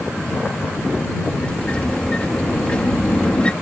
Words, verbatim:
(no speech)